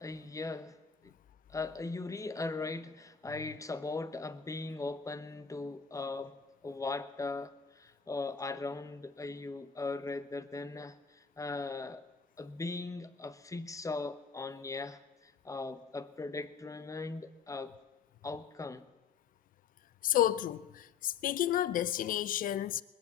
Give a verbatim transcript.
Uh, yes, uh, you re are right. Uh, it's about uh, being open to uh, what uh, uh, around uh, you uh, rather than uh, uh, being uh, fixed uh, on a, uh, a predetermined uh, outcome. So true. Speaking of destinations,